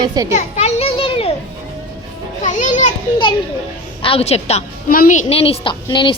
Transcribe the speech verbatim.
ఆగు చెప్తా మమ్మీ, నేను ఇస్తా నేను